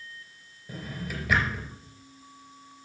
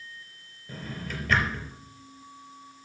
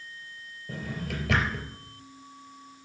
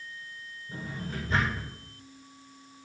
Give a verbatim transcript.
(no speech)